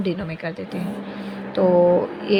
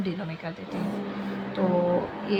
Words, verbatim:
ढीलों में कर देते हैं। तो ये